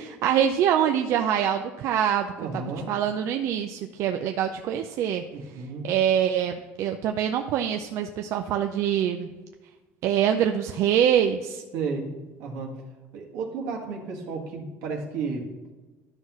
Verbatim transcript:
A região ali de Arraial do Cabo, que eu estava te falando no início, que é legal de conhecer. É, eu também não conheço, mas o pessoal fala de é, Angra dos Reis. Sei. Aham. Outro lugar também, pessoal, que parece que